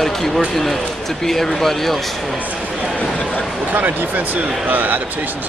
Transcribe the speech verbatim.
Got to keep working to, to beat everybody else. What kind of defensive uh, adaptations